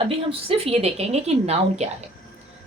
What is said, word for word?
अभी हम सिर्फ ये देखेंगे कि नाउन क्या है।